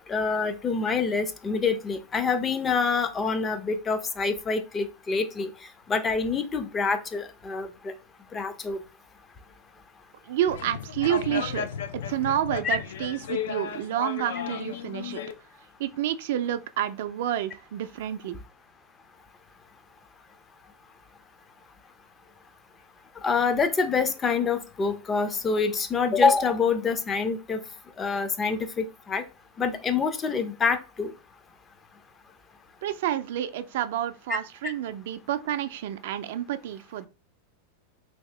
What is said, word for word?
uh, to my list immediately. I have been uh, on a bit of sci-fi click lately, but I need to branch uh, br- branch out. You absolutely should. It's a novel that stays with you long after you finish it. It makes you look at the world differently. Uh, that's the best kind of book. Uh, so it's not just about the scientific uh, scientific fact, but the emotional impact too. Precisely, it's about fostering a deeper connection and empathy for